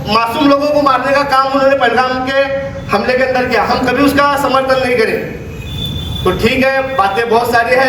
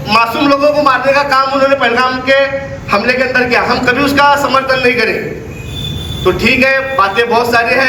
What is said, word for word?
मासूम लोगों को मारने का काम उन्होंने पहलगाम के हमले के अंदर किया, हम कभी उसका समर्थन नहीं करें। तो ठीक है, बातें बहुत सारी हैं।